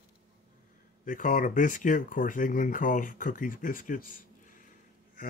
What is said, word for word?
They call it a biscuit. Of course, England calls cookies biscuits.